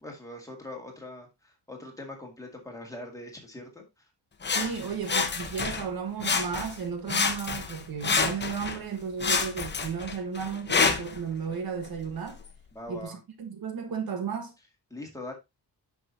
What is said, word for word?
Bueno, es otro, otro, otro tema completo para hablar, de hecho, ¿cierto? Sí, oye, pues si quieres hablamos más en otra semana porque ya me dio hambre, entonces yo creo que si no desayunamos, pues me, me voy a ir a desayunar. Va, Y va, pues si va. quieres, después me cuentas más. Listo, dale.